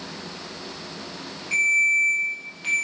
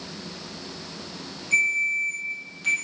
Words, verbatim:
(no speech)